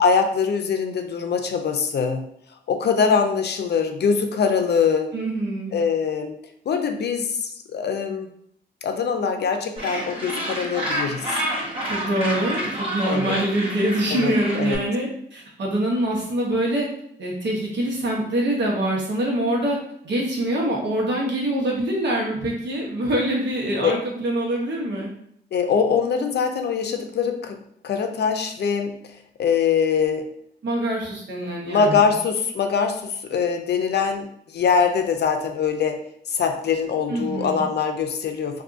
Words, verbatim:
Ayakları üzerinde durma çabası, o kadar anlaşılır, gözü karalığı. Hı hı. Eee, bu arada biz, emm, Adanalılar gerçekten o gözü karalığı biliriz. Çok doğru, çok Evet. normaldir diye Onu düşünüyorum evet. yani. Adana'nın aslında böyle, eee, tehlikeli semtleri de var sanırım. Orada geçmiyor ama oradan geliyor olabilirler mi peki? Böyle bir, eee, E arka planı olabilir mi? Eee, o onların zaten o yaşadıkları K Karataş ve, eee Magarsus denilen yer mi? Magarsus Magarsus, eee, denilen yerde de zaten öyle semtlerin Hı olduğu hı. alanlar gösteriliyor